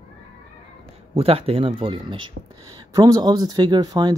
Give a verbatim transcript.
وتحت هنا الفوليوم. ماشي. from the opposite figure find